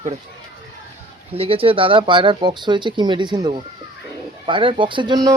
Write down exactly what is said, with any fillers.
করে লিখেছে দাদা পায়রার পক্স হয়েছে, কি মেডিসিন দেবো? পায়রার পক্সের জন্য